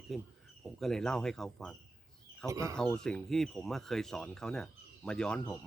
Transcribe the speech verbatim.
ขึ้นผมก็เลยเล่าให้เขาฟังเขาก็เอาสิ่งที่ผมเคยสอนเขาเนี่ยมาย้อนผม